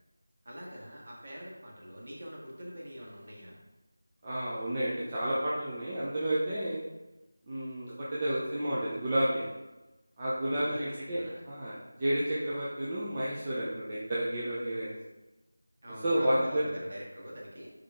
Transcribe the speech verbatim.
అలాగా ఆ ఫేవరెట్ పాటల్లో నీకేమన్నా గుర్తుండిపోయినయి ఏమన్నా ఉన్నాయా? ఆ! ఉన్నాయండి. చాలా పాటలున్నాయి. అందులో అయితే హ్మ్. ఒకటేదో సినిమా ఉంటది 'గులాబీ' అని. ఆ 'గులాబీలో' 'గులాబీ' ఏంటంటే సినిమానా? ఆ! 'జేడీ చక్రవర్తిను, మహేశ్వరి' అనుకుంటా ఇద్దరు హీరో, హీరోయిన్స్. సో, అవును. 'రాఘవేంద్ర వాళ్ళిద్దరు గారు' డైరెక్టరు దానికి?